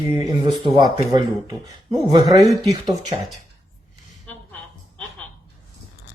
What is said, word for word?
інвестувати валюту. Ну, виграють ті, хто вчать.